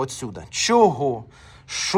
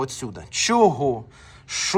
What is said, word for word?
Отсюда. Чого? Що?